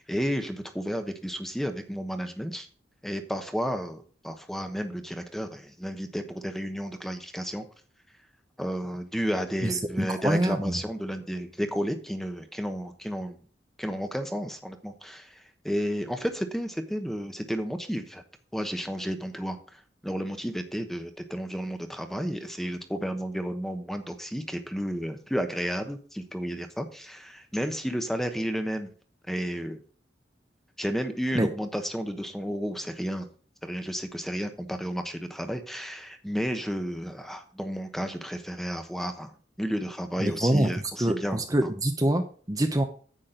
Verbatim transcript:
et je me trouvais avec des soucis avec mon management. Et parfois, euh, parfois même le directeur euh, m'invitait pour des réunions de clarification euh, dues à Mais des, c'est euh, des incroyable. réclamations de l'un des, des collègues qui ne, qui n'ont, qui n'ont, qui n'ont aucun sens, honnêtement. Et en fait, c'était, c'était le, c'était le motif. Pourquoi j'ai changé d'emploi? Alors, le motif était de, d'être l'environnement de travail, essayer de trouver un environnement moins toxique et plus, euh, plus agréable, si je pourrais dire ça, même si le salaire il est le même. Et euh, j'ai même eu une Mais augmentation de deux cents euros, c'est rien. C'est rien, je sais que c'est rien comparé au marché du travail, mais je, ah, dans mon cas, je préférais avoir un milieu de travail Mais aussi, voilà, euh, parce aussi que, bien. parce que dis-toi, dis-toi.